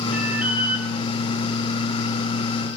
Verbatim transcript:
(no speech)